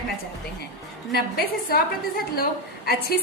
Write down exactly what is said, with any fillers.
चाहते हैं। नब्बे से सौ प्रतिशत लोग अच्छी